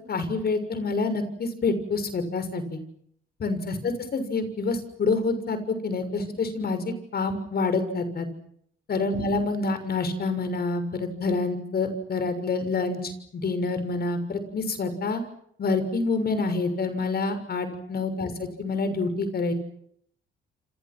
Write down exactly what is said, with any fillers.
काही वेळ तर मला नक्कीच भेटतो स्वतःसाठी. पण जसं-जसं जी दिवस पुढं होत जातो की नाही, तशी-तशी माझी काम वाढत जातात. कारण मला मग ना नाश्ता म्हणा, परत घराचं घरातलं लंच, डिनर म्हणा, परत मी स्वतः वर्किंग वुमन आहे, तर मला आठ नऊ तासाची मला ड्युटी करायची